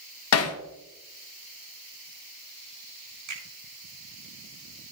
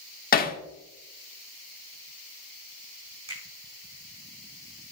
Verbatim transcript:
(no speech)